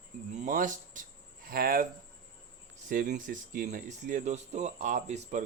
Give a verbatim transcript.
Must have savings scheme है। इसलिए दोस्तों आप इस पर